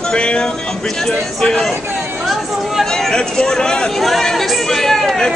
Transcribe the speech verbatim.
Fam, ambitious still. Let's vote us.